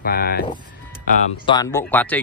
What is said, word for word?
Và um, toàn bộ quá trình